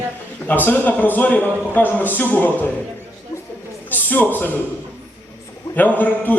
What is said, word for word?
Абсолютно прозорі, вам покажемо всю бухгалтерію. Всю абсолютно. Я вам гарантую.